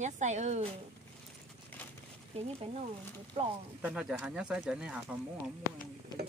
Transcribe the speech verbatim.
nhát say ừ cái như cái nồi cái plong tên họ chả hạt nhát say chả nên hạt phòng muốn không